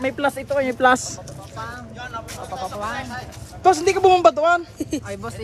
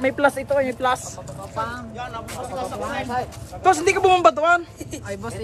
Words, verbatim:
May plus ito, may plus. Boss, hindi ka bumabatuan. Ay, boss.